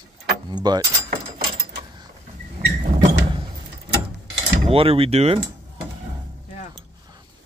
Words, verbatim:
But what are we doing? Yeah.